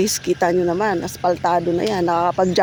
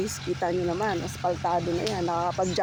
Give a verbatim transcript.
Kita nyo naman, aspaltado na yan, nakakapag